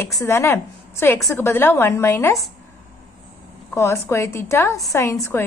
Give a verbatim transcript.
x தானே. so x க்கு பதிலா one minus cos square theta sin square